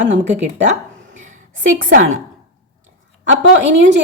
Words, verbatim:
നമുക്ക് കിട്ടുക സിക്സ് ആണ്. അപ്പോൾ ഇനിയും